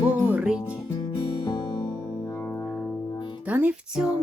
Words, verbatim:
горить. Та не в цьому